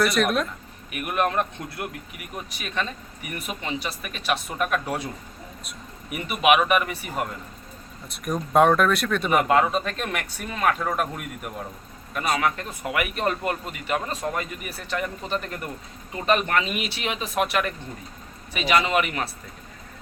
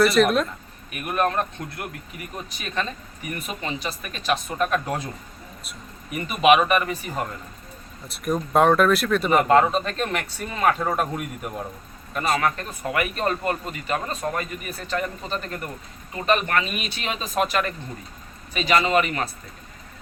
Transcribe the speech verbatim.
এগুলো এগুলো আমরা খুচরো বিক্রি করছি এখানে তিনশো পঞ্চাশ থেকে চারশো টাকা ডজন, কিন্তু বারোটার বেশি হবে না। আচ্ছা, কেউ বারোটার বেশি পেতে পারবে? বারোটা থেকে ম্যাক্সিমাম আঠেরোটা ঘুড়ি দিতে পারবো, কেন আমাকে তো সবাইকে অল্প অল্প দিতে হবে না। সবাই যদি এসে চাই আমি কোথা থেকে দেবো? টোটাল বানিয়েছি হয়তো ছ চারেক ঘুড়ি সেই জানুয়ারি মাস থেকে।